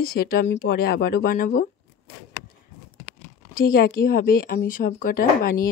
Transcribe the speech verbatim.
সেটা আমি পরে আবারও বানাবো। ঠিক একইভাবে আমি সব কটা বানিয়ে